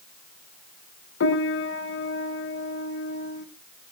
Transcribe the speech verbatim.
(no speech)